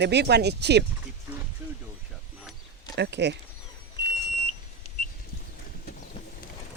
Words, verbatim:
The big one is cheap. It's two, two door shut now. Okay.